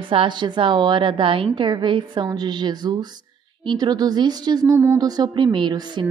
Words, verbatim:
Começastes a hora da intervenção de Jesus, introduzistes no mundo seu primeiro sinal.